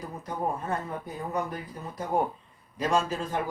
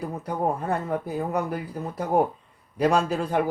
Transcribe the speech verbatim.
못하고 하나님 앞에 영광 돌리지도 못하고 내 맘대로 살고